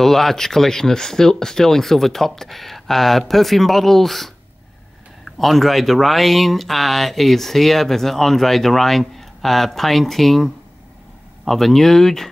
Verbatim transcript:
A large collection of sterling silver topped uh, perfume bottles. Andre Derain uh, is here. There's an Andre Derain uh, painting of a nude.